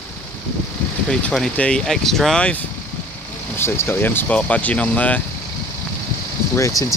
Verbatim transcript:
three twenty D X-Drive. Obviously it's got the M Sport badging on there. Rear tinted